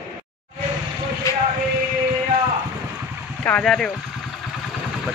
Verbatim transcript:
कहाँ जा रहे हो?